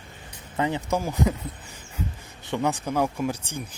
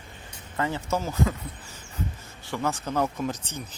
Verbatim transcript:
Питання в тому, що в нас канал комерційний.